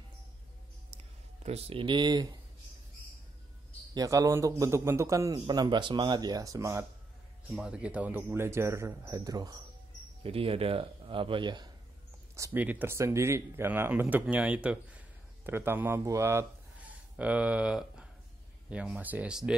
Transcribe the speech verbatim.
Terus ini ya kalau untuk bentuk-bentuk kan penambah semangat ya, semangat semangat kita untuk belajar hadroh. Jadi ada apa ya, spirit tersendiri karena bentuknya itu, terutama buat eh, yang masih S D